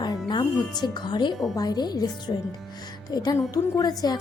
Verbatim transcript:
আর নাম হচ্ছে ঘরে ও বাইরে রেস্টুরেন্ট। তো এটা নতুন করেছে